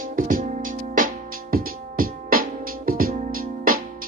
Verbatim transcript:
(no speech)